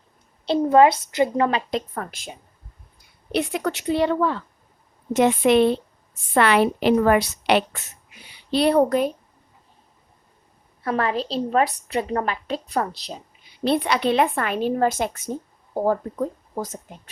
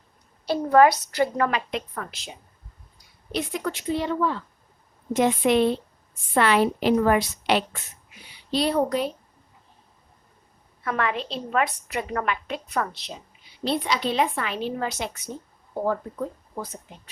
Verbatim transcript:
Inverse trigonometric function, इससे कुछ clear हुआ? जैसे साइन इन्वर्स एक्स, ये हो गए हमारे इन्वर्स ट्रिग्नोमेट्रिक फंक्शन। मीन्स अकेला साइन इन्वर्स एक्स नहीं, और भी कोई हो सकता है।